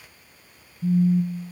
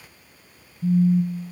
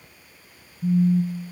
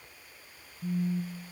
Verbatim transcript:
(no speech)